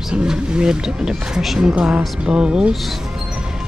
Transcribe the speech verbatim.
Some ribbed depression glass bowls.